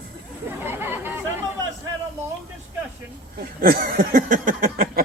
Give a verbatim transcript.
Some of us had a long discussion.